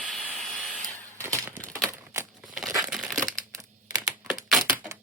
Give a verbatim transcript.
(no speech)